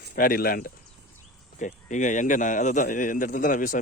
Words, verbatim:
Bedi land. Okay, இங்கே எங்கே நான் அதை தான் இந்த இடத்துல தான் நான் விவசாயம்